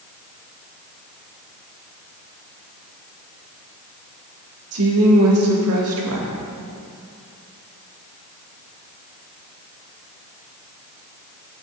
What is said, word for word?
Teething with suppressed wrath.